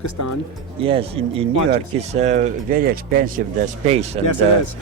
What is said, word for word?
Pakistan. Yes, in, in New York it's uh, very expensive, the space. And, yes, it uh, is.